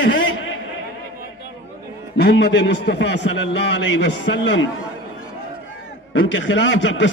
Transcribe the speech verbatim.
हैं मोहम्मद मुस्तफा सल्लल्लाहु अलैहि वसल्लम उनके खिलाफ जब